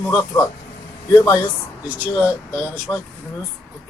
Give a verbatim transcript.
Murat Durak. bir Mayıs İşçi ve Dayanışma Günümüz kutlu